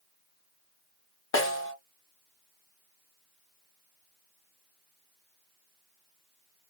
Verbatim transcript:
(no speech)